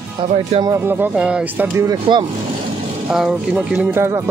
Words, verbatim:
তাৰপৰা এতিয়া মই আপোনালোকক ষ্টাৰ্ট দিওঁ দেখুৱাম আৰু কিমান কিলোমিটাৰ